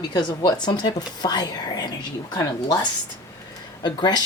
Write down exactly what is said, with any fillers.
because of what? Some type of fire energy. What kind of lust? Aggression?